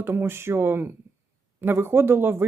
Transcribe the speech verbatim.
тому що не виходило,